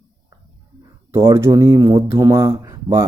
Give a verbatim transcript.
তর্জনী, মধ্যমা বা